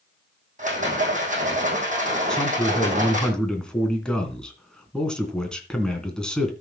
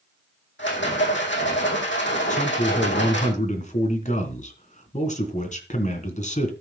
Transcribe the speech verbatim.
Sumter had one hundred forty guns, most of which commanded the city.